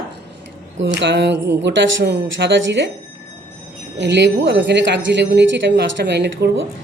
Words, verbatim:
গোটা সাদা জিরে, লেবু, আমি এখানে কাগজি লেবু নিয়েছি, এটা আমি মাছটা ম্যারিনেট করব।